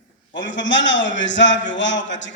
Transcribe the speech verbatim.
wamepambana wawezavyo wao katika